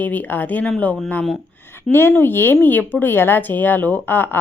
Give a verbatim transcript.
దేవి ఆధీనంలో ఉన్నాము. నేను ఏమి ఎప్పుడు ఎలా చేయాలో ఆ